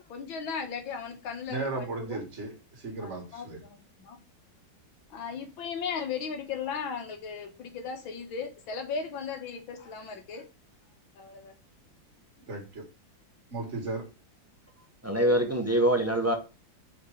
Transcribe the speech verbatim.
கொஞ்சம் தான் இல்லாட்டி அவனுக்கு கண்ணுல நேரம் முடிஞ்சிருச்சு சீக்கிரமா வந்து இப்பயுமே வெடி வெடிக்கிறலாம் எங்களுக்கு பிடிக்கதா செய்யுது சில பேருக்கு வந்து அது இன்ட்ரெஸ்ட் இல்லாம இருக்கு அவ்வளவுதான் தேங்க்யூ மூர்த்தி சார் அனைவருக்கும் தீபாவளி நல்வா